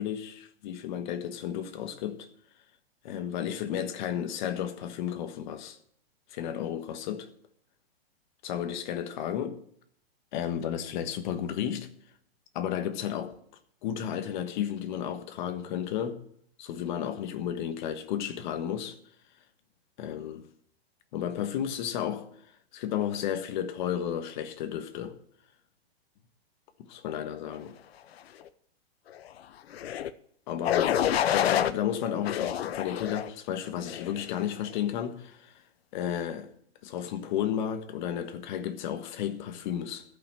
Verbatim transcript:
nicht, wie viel man Geld jetzt für einen Duft ausgibt. Ähm, weil ich würde mir jetzt kein Serjoff Parfüm kaufen, was vierhundert Euro kostet. Zwar würde ich es gerne tragen, ähm, weil es vielleicht super gut riecht. Aber da gibt es halt auch gute Alternativen, die man auch tragen könnte. So wie man auch nicht unbedingt gleich Gucci tragen muss. Ähm, und beim Parfüm ist es ja auch, es gibt aber auch sehr viele teure, schlechte Düfte. Muss man leider sagen. Aber äh, da muss man auch auf Qualität achten. Zum Beispiel, was ich wirklich gar nicht verstehen kann, äh, ist auf dem Polenmarkt oder in der Türkei gibt es ja auch Fake-Parfüms.